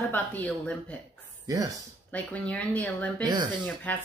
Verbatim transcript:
What about the Olympics? Yes. Like when you're in the Olympics yes. and you're passing